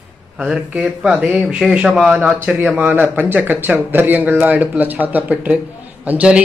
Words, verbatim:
அதற்கேற்ப அதே விசேஷமான ஆச்சரியமான பஞ்ச கச்ச உத்தரியங்கள்லாம் இடுப்பில் சாத்தப்பெற்று அஞ்சலி